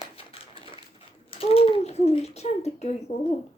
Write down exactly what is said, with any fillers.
어, 이거 왜 이렇게 안 뜯겨 이거?